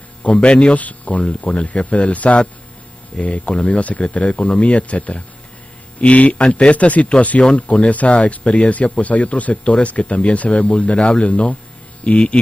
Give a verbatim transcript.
convenios con, con el jefe del S A T, eh, con la misma Secretaría de Economía, etcétera. Y ante esta situación, con esa experiencia, pues hay otros sectores que también se ven vulnerables, ¿no? Y, y